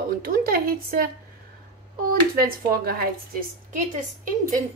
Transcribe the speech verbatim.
und Unterhitze. Und wenn es vorgeheizt ist, geht es in den